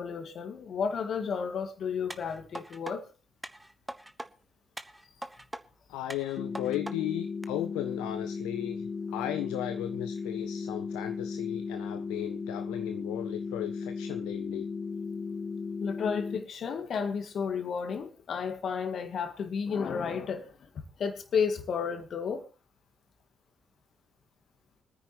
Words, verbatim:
Evolution. What other genres do you gravitate towards? I am pretty open, honestly. I enjoy good mysteries, some fantasy, and I've been dabbling in more literary fiction lately. Literary fiction can be so rewarding. I find I have to be in the right headspace for it though.